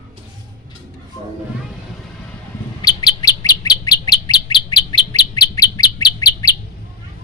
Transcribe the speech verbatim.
(no speech)